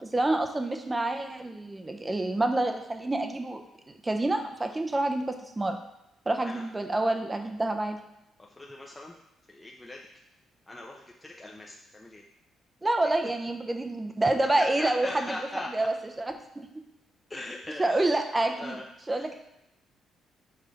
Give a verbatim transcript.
بس لو أنا أصلًا مش معايا ال المبلغ اللي يخلّيني أجيبه كزينة، فأكيد مش هاروح أجيبه كاستثمار، هاروح أجيب الأول أجيب دهب عادي. افرضي مثلا في عيد ميلادك انا رحت جبت لك الماسه، تعملي ايه؟ لا والله يعني بجد ده ده بقى إيه لو حد بيفرض بس مش أكتر. مش هاقول لأ أكيد، مش هاقول لك